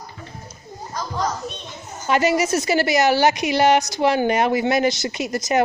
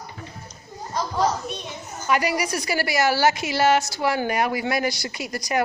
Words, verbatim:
I think this is going to be our lucky last one now. We've managed to keep the tail